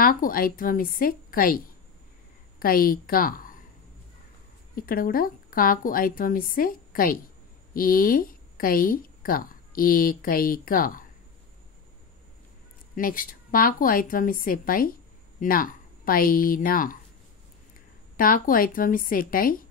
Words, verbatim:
కాకు ఐత్వం ఇస్తే కై, కైక. ఇక్కడ కూడా కాకు ఐత్వం ఇస్తే కై, ఏ కైక, ఏకైక. నెక్స్ట్ పాకు ఐత్వం ఇస్తే పై, నా, పైన. టాకు ఐత్వం ఇస్తే టై,